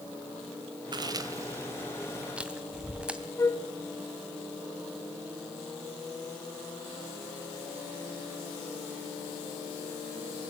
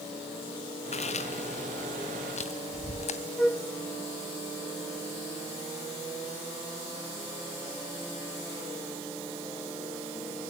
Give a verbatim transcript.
(no speech)